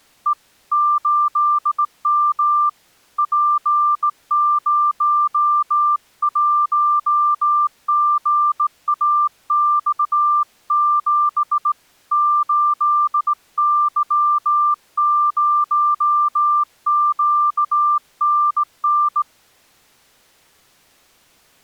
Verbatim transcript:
(no speech)